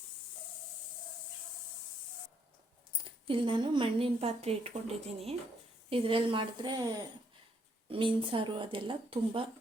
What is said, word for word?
ಇಲ್ಲಿ ನಾನು ಮಣ್ಣಿನ ಪಾತ್ರೆ ಇಟ್ಕೊಂಡಿದ್ದೀನಿ. ಇದರಲ್ಲಿ ಮಾಡಿದ್ರೆ ಮೀನು ಸಾರು ಅದೆಲ್ಲ ತುಂಬ